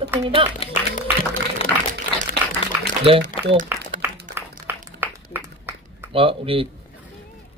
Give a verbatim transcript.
됩니다. 네, 또 아, 우리